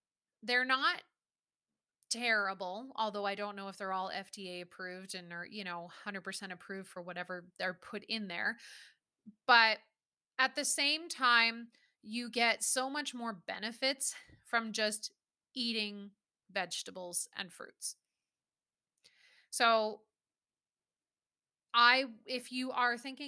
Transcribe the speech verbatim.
They're not terrible, although I don't know if they're all F D A approved and are, you know, one hundred percent approved for whatever they're put in there. But at the same time, you get so much more benefits from just eating vegetables and fruits. So I if you are thinking